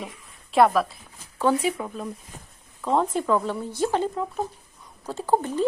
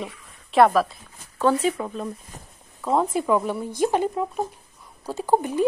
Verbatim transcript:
क्या बात है? कौन सी प्रॉब्लम है? कौन सी प्रॉब्लम है? ये वाली प्रॉब्लम? वो देखो बिल्ली